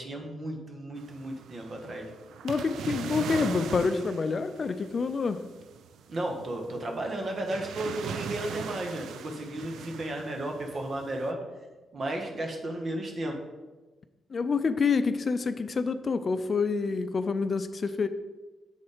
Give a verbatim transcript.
Tinha muito, muito, muito tempo atrás. Mas que, que, por que? Parou de trabalhar, cara? O que que rolou? Não, tô, tô trabalhando. Na verdade, tô, tô rendendo demais, né? Tô conseguindo desempenhar melhor, performar melhor, mas gastando menos tempo. E por que? O que, que, que, você, que, que você adotou? Qual foi, qual foi a mudança que você fez?